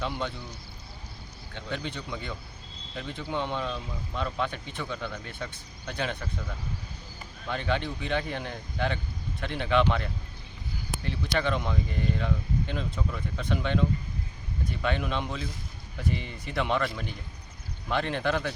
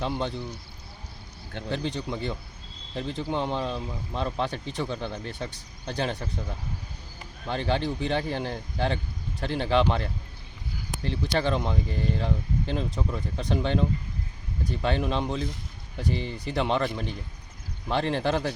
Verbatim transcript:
ગામ બાજુ ગરબી ચોકમાં ગયો. ગરબી ચોકમાં અમારા મારો પાછળ પીછો કરતા હતા બે શખ્સ, અજાણ્યા શખ્સ હતા. મારી ગાડી ઊભી રાખી અને ડાયરેક્ટ છરીને ઘા માર્યા. પેલી પૂછા કરવામાં આવી કે એનો છોકરો છે કરશનભાઈનો. પછી ભાઈનું નામ બોલ્યું, પછી સીધા મારવા જ મંડી ગયા. મારીને તરત જ